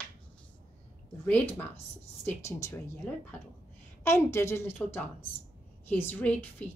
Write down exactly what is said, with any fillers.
The red mouse stepped into a yellow puddle and did a little dance. His red feet